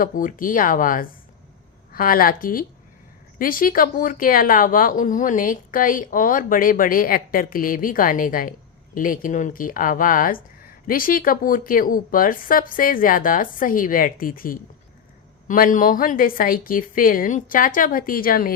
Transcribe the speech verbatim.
कपूर की आवाज़। हालांकि ऋषि कपूर के अलावा उन्होंने कई और बड़े बड़े एक्टर के लिए भी गाने गाए, लेकिन उनकी आवाज़ ऋषि कपूर के ऊपर सबसे ज़्यादा सही बैठती थी। मनमोहन देसाई की फिल्म चाचा भतीजा में